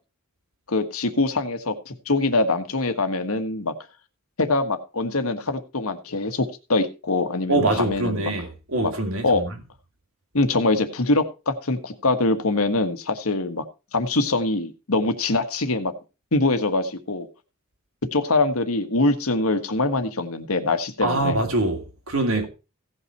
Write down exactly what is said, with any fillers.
그 지구상에서 북쪽이나 남쪽에 가면은 막 해가 막 언제는 하루 동안 계속 떠 있고 어, 아니면은 맞아. 밤에는 막, 그러네. 어, 막, 그렇네. 어, 정말. 음, 정말 이제 북유럽 같은 국가들 보면은 사실 막 감수성이 너무 지나치게 막 풍부해져가지고 그쪽 사람들이 우울증을 정말 많이 겪는데 날씨 아, 때문에. 맞아. 그러네.